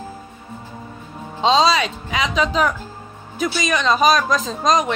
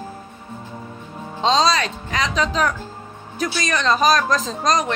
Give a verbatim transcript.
Alright, after the to be on a hard versus road with